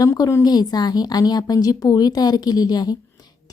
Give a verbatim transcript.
गरम करून घ्यायचा आहे आणि आपण जी पोळी तयार केलेली आहे